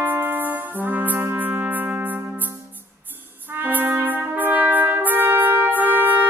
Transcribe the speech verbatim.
(no speech)